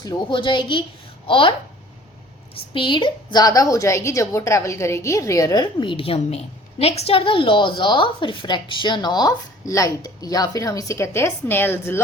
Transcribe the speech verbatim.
Slow हो जाएगी और स्पीड ज़्यादा हो जाएगी जब वो ट्रैवल करेगी रेयरर मीडियम में। Next are the laws of refraction of light, या फिर हम इसे कहते हैं स्नेल्स लॉ।